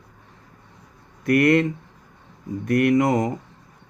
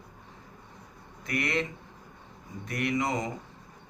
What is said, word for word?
तीन दिनों